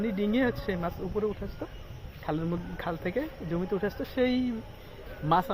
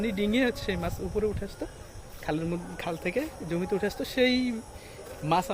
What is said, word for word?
ডিঙিয়ে সেই মাছ উপরে উঠে আসতো, খালের খাল থেকে জমিতে উঠে আসতো, সেই মাছ